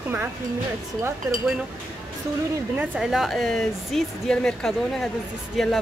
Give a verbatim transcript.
معاكم من الاصوات. pero bueno سولوني البنات على الزيت ديال ميركادونا. هذا الزيت ديال